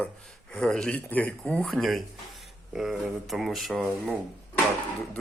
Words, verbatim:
літньою кухнею, тому що, ну, так,